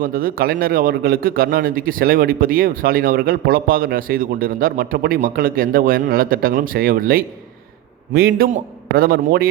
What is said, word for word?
வந்தது. கலைஞர் அவர்களுக்கு கருணாநிதிக்கு சிலை வடிப்பதையே ஸ்டாலின் அவர்கள் பொழப்பாக செய்து கொண்டிருந்தார். மற்றபடி மக்களுக்கு எந்த வகையான நலத்திட்டங்களும் செய்யவில்லை. மீண்டும் பிரதமர் மோடியை